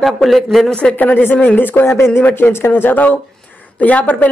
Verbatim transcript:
आपको language select करना, जैसे मैं इंग्लिश को यहाँ पे हिंदी में चेंज करना चाहता हूँ तो यहाँ पर